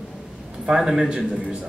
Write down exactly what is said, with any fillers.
Find the mentions of yourself.